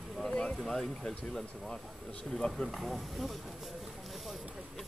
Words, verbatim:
Det er meget indkaldt til et eller andet separat. Så skal vi bare køre en forum.